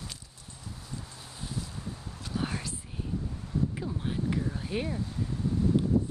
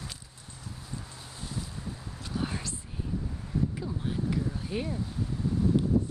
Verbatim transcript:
Marcy, come on, girl, here.